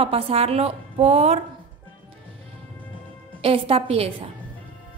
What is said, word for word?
a pasarlo por esta pieza.